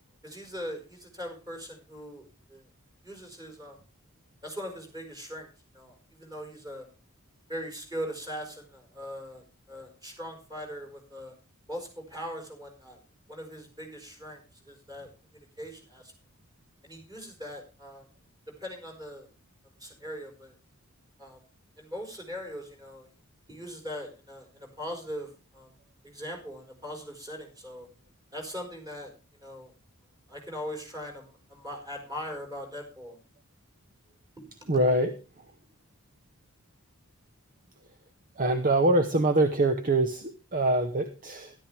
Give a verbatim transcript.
Because he's a he's the type of person who uses his um. That's one of his biggest strengths. You know, even though he's a very skilled assassin, uh, a strong fighter with uh, multiple powers and whatnot. One of his biggest strengths is that communication aspect, and he uses that um, depending on the, on the scenario. But um, in most scenarios, you know, he uses that in a, in a positive um, example, in a positive setting. So that's something that you know I can always try and um, admire about Deadpool. Right. And uh, what are some other characters uh, that